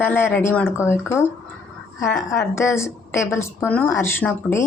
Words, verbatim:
ಮಸಾಲೆ ರೆಡಿ ಮಾಡ್ಕೋಬೇಕು. ಅರ್ಧ ಟೇಬಲ್ ಸ್ಪೂನು ಅರಿಶಿನ ಪುಡಿ,